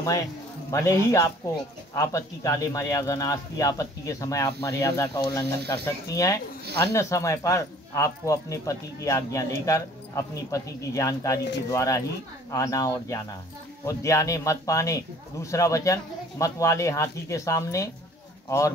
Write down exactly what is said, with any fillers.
मैं भले ही आपको आपत्ति काले मर्यादा नास्ति, आपत्ति के समय आप मर्यादा का उल्लंघन कर सकती हैं। अन्य समय पर आपको अपने पति की आज्ञा लेकर अपनी पति की जानकारी के द्वारा ही आना और जाना है। उद्याने मत पाने, दूसरा वचन, मत वाले हाथी के सामने और